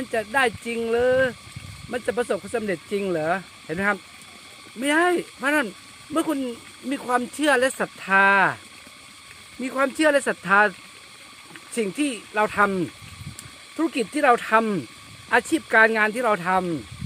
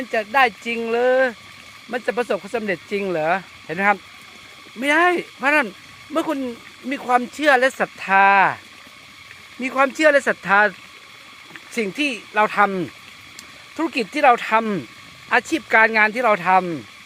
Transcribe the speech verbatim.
จะได้จริงเลยมันจะประสบความสำเร็จจริงเหรอเห็นไหมครับไม่ได้เพราะนั้นเมื่อคุณมีความเชื่อและศรัทธามีความเชื่อและศรัทธาสิ่งที่เราทำธุรกิจที่เราทำอาชีพการงานที่เราท